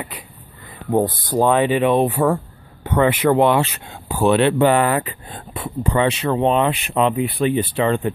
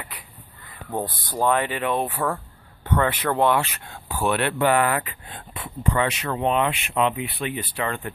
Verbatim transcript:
back. We'll slide it over, pressure wash, put it back, P- pressure wash. Obviously, you start at the